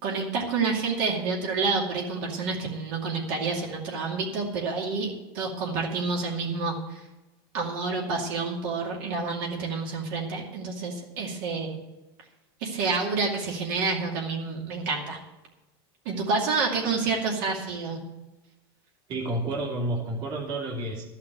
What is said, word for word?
conectás con la gente desde otro lado, por ahí con personas que no conectarías en otro ámbito, pero ahí todos compartimos el mismo amor o pasión por la banda que tenemos enfrente. Entonces ese, ese aura que se genera es lo que a mí me encanta. En tu caso, ¿a qué conciertos has ido? Sí, concuerdo con vos, concuerdo en todo lo que es.